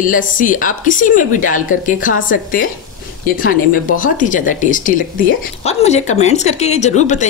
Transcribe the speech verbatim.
लस्सी आप किसी में भी डाल करके खा सकते हैं। ये खाने में बहुत ही ज्यादा टेस्टी लगती है। और मुझे कमेंट्स करके ये जरूर बताइए